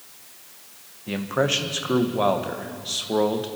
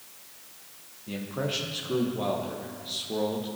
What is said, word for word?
The impressions grew wilder, swirled,